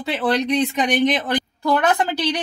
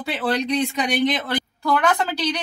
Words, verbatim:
पे oil Greece करेंगे और थोड़ा सा मटेरियल